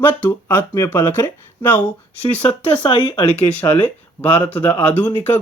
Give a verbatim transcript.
ಮತ್ತು ಆತ್ಮೀಯ ಪಾಲಕರೇ, ನಾವು ಶ್ರೀ ಸತ್ಯಸಾಯಿ ಅಳಿಕೆ ಶಾಲೆ ಭಾರತದ ಆಧುನಿಕ